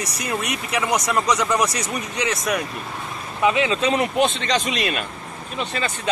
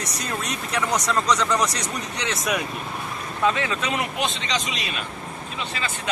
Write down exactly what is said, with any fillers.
Sim, Rip, quero mostrar uma coisa para vocês muito interessante. Tá vendo? Estamos num posto de gasolina aqui no centro da cidade.